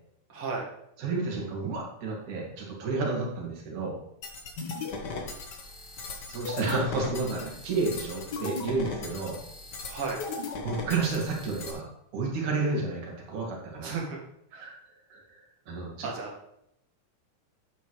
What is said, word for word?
はい。それ見た瞬間、うわってなって、ちょっと鳥肌立ったんですけど、そうしたら、ホストマザーが綺麗でしょって言うんですけど、はい。僕からしたらさっきよりは置いてかれるんじゃないかって怖かったから、あの、ちょあ、じゃあ